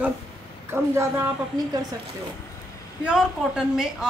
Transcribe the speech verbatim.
कम कम ज़्यादा आप अपनी कर सकते हो। प्योर कॉटन में